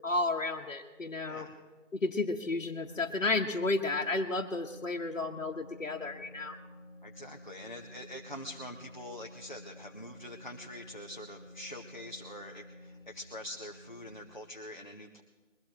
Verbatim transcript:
all around it, you know? You can see the fusion of stuff, and I enjoy that. I love those flavors all melded together, you know? Exactly, and it, it it comes from people like you said that have moved to the country to sort of showcase or e- express their food and their culture in a new